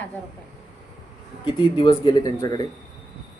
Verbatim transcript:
हजार रुपये. किती दिवस गेले त्यांच्याकडे?